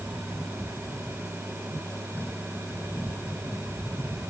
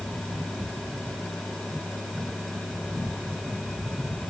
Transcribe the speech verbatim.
(no speech)